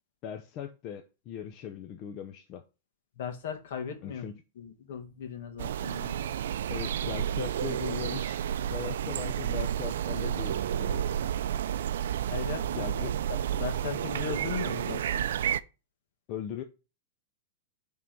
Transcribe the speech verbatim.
Berserk de yarışabilir Gılgamış'la. Berserk Yani kaybetmiyor çünkü birine zaten. evet, Berserk ve Gılgamış savaşta bence Berserk kaybediyor. Aynen. Yani Berserk'i biliyorsunuz mu? öldürüp